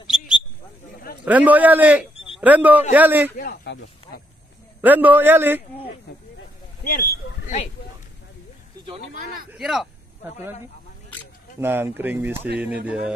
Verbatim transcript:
Rainbow Yali. Rainbow Yali. Rainbow Yali. Si Joni mana? Ciro. Satu lagi. Nangkring di sini dia.